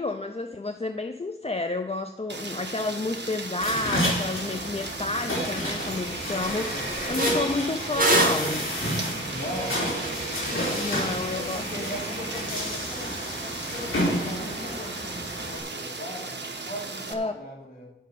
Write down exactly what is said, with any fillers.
mas assim, vou ser bem sincera, eu gosto aquelas muito pesadas, aquelas muito metálicas, né, como eles chamam, eu não sou muito fã, não. Não, eu gosto de... Uh,